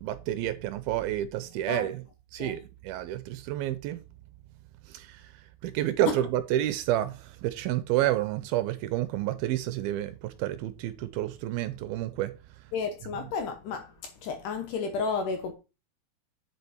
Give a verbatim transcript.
batterie, pianoforte e tastiere, sì, e agli altri strumenti. Perché più che altro il batterista per cento euro, non so, perché comunque un batterista si deve portare tutti, tutto lo strumento, comunque Scherzi, ma poi ma, ma, cioè, anche le prove co-